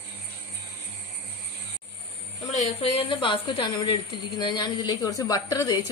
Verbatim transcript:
നമ്മൾ air ഫ്രൈയറിന്റെ basket ആണ് ഇവിടെ എടുത്തിരിക്കുന്നത്. ഞാൻ ഇതിലേക്ക് കുറച്ച് ബട്ടർ തേച്ച്